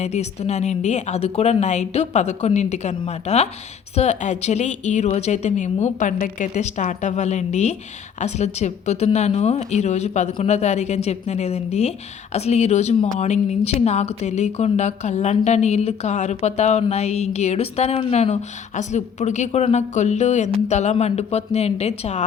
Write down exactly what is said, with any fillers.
తీస్తున్నానండి. అది కూడా నైట్ పదకొండింటికి అనమాట. సో యాక్చువల్లీ ఈ రోజైతే మేము పండగకి అయితే స్టార్ట్ అవ్వాలండి. అసలు చెప్తున్నాను, ఈరోజు పదకొండో తారీఖు అని చెప్తున్నాను కదండి. అసలు ఈరోజు మార్నింగ్ నుంచి నాకు తెలియకుండా కళ్ళంట నీళ్ళు కారిపోతూ ఉన్నాయి. ఇంకేడుస్తూనే ఉన్నాను. అసలు ఇప్పటికీ కూడా నాకు కళ్ళు ఎంతలా మండిపోతున్నాయి అంటే చాలా